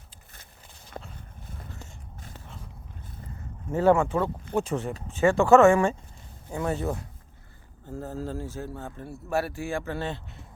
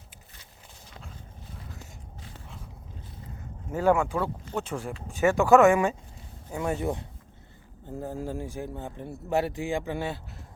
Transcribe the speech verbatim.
નીલામાં થોડુંક ઓછું છે છે તો ખરો એમાંય એમાંય જુઓ અંદર અંદરની સાઈડમાં આપણે બારીથી આપણને